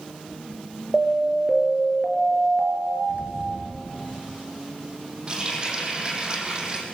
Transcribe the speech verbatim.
(no speech)